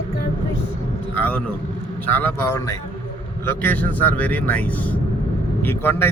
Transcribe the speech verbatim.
అవును, చాలా బాగున్నాయి. Locations are very nice. ఈ కొండ